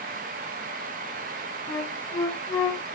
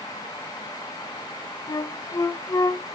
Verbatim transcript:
(no speech)